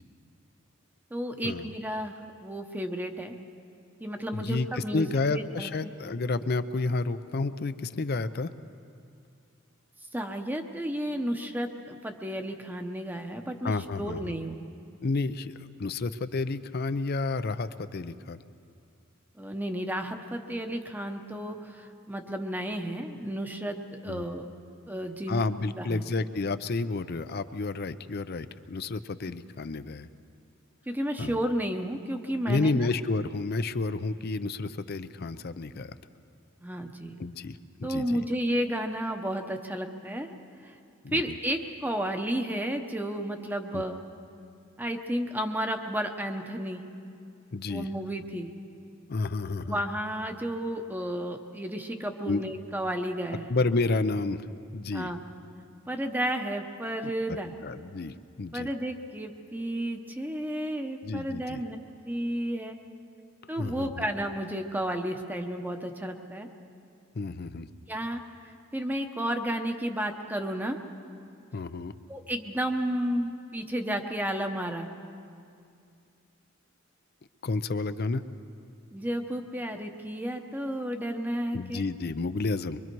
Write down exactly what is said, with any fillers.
तो एक हुँ। मेरा वो फ़ेवरेट है कि मतलब मुझे ये उसका किसने म्यूज़िक गाया भी था अच्छा लगता शायद? है। अगर आप मैं आपको यहाँ रोकता हूँ, तो ये किसने गाया था? शायद ये नुसरत फ़तेह अली खान ने गाया है बट मैं हाँ, हाँ, हाँ। श्योर नहीं हूँ। नहीं, श नुसरत फ़तेह अली खान या राहत फ़तेह अली खान? अ, नहीं, नहीं, राहत फ़तेह अली खान तो मतलब नए हैं, नुसरत अ हुँ। अ, जी हाँ, बिल्कुल पुराने हैं। एग्ज़ैक्टली आप सही बोल रहे हो। आप you are right, you are right. Nusrat Fateh Ali Khan ने गाया है। क्योंकि मैं हाँ। श्योर नहीं हूँ क्योंकि नहीं, मैंने नहीं, मैं ना श्योर हूँ मैं श्योर हूँ कि ये नुसरत फ़तेह अली खान साहब ने गाया था। हाँ जी, जी, तो जी, जी। मुझे ये गाना बहुत अच्छा लगता है। फिर हुँ, एक कव्वाली है जो मतलब हुँ। I think Amar Akbar Anthony वो जी। मूवी थी। हाँ, हाँ, हाँ, हाँ। वहाँ जो अ, ये ऋषि कपूर हुँ, ने कव्वाली गाया है। अकबर मेरा नाम। जी। हाँ, पर्दा है पर्दा, अच्छा, जी, जी। पर्दे के पीछे जी, जी, पर्दा जी। नहीं है। तो हाँ, हाँ, वो हाँ। गाना मुझे कव्वाली स्टाइल में बहुत अच्छा लगता है। हुँ, हुँ, हुँ। या फिर मैं एक और गाने की बात करूँ ना, हाँ, हाँ। तो एकदम पीछे जाके आलम आरा, कौन-सा वाला गाना? जब प्यार किया तो डरना क्या। जी, जी, मुग़ल-ए-आज़म।